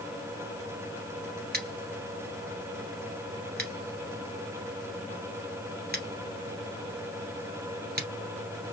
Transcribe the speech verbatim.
(no speech)